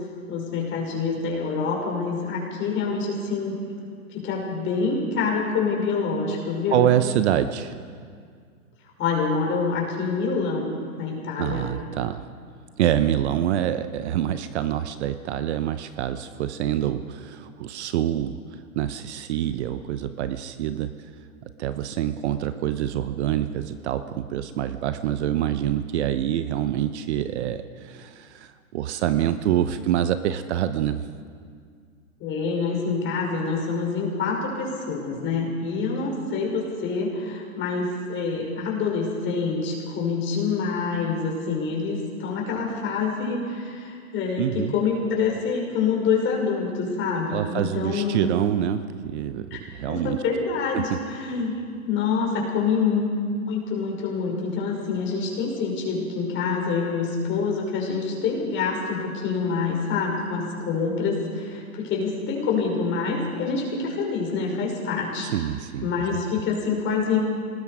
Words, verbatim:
nos mercadinhos da Europa, mas aqui realmente, assim, fica bem caro comer biológico, Qual viu? é a cidade? Olha, eu moro aqui em Milão, na Itália. Ah, tá. É, Milão é é mais que a norte da Itália, é mais caro. Se fosse ainda o o sul, na Sicília ou coisa parecida, até você encontra coisas orgânicas e tal por um preço mais baixo, mas eu imagino que aí realmente, eh, o orçamento fique mais apertado, né. É, nós em casa, nós somos em quatro pessoas, né, e eu não sei você, mas, eh, adolescente come demais, assim, eles estão naquela fase, eh, que Uhum. come parece como dois adultos, Aquela sabe. fase do Então estirão, né, que é realmente verdade. Nossa, come muito, muito, muito. Então, assim, a gente tem sentido aqui em casa, eu e meu esposo, que a gente tem gasto um pouquinho mais, sabe, com as compras, porque eles têm comido mais e a gente fica feliz, né, faz parte. Sim, sim, com Mas fica, certeza. assim, quase